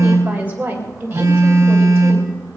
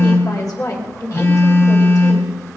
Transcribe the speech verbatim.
killed by his wife in eighteen forty-two.